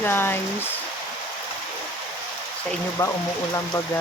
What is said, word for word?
Guys, sa inyo ba umuulan ba guys?